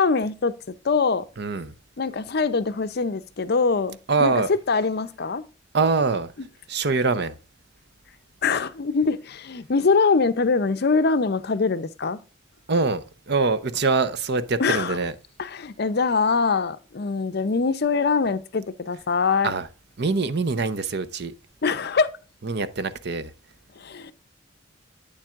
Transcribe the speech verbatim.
ラーメン一つと、うん。なんかサイドで欲しいんですけど、なんかセあットありますか？あ、ああ、醤油ラーメン。で、味噌ラーメン食べるのに醤油ラーメンも食べるんですか？うん、うん、うちはそうやってやってるんでね。え、じゃあ、うん、じゃあミニ醤油ラーメンつけてください。あ、ミニ、ミニないんですよ、うち。ミニやってなくて。